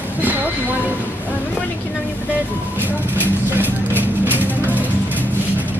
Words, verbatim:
Susunod, morning, ano, morning kinang yung pwede.